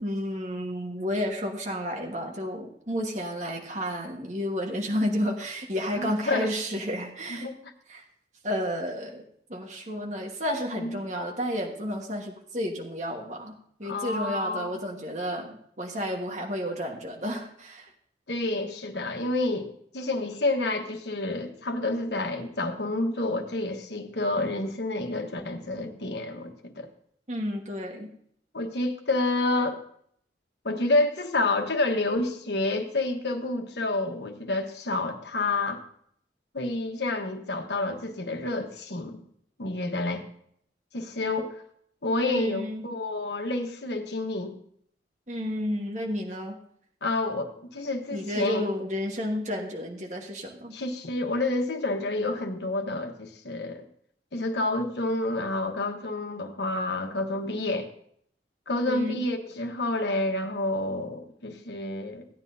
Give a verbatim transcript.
嗯，我也说不上来吧。就目前来看，因为我人生就也还刚开始，呃，怎么说呢，算是很重要的，但也不能算是最重要吧。因为最重要的，我哦，总觉得我下一步还会有转折的。对，是的，因为就是你现在就是差不多是在找工作，这也是一个人生的一个转折点，我觉得。嗯，对。我觉得，我觉得至少这个留学这一个步骤，我觉得至少它会让你找到了自己的热情，你觉得嘞？其实我也有嗯过类似的经历嗯，那你呢？啊，我就是之你的这前。种人生转折，你觉得是什么？其实我的人生转折有很多的，就是就是高中，然后高中的话，高中毕业，高中毕业嗯之后嘞，然后就是